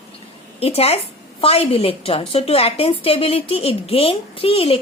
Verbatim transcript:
it has five electrons. So to attain stability, it gained three electrons